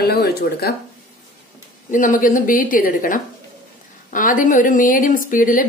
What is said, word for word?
വെള്ളം ഒഴിച്ചു കൊടുക്കാം. ഇനി നമുക്കൊന്ന് ബീറ്റ് ചെയ്തെടുക്കണം. ആദ്യമേ ഒരു മീഡിയം സ്പീഡിൽ